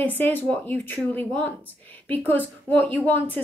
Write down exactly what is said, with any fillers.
This is what you truly want, because what you want is